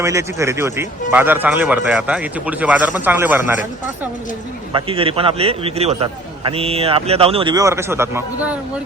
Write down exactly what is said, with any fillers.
मेंढ्याची खरेदी होती. बाजार चांगले भरत आहे आता. याचे पुढचे बाजार पण चांगले भरणार आहे. बाकी घरी पण आपले विक्री होतात. आणि आपल्या दावणीमध्ये व्यवहार कसे होतात मग?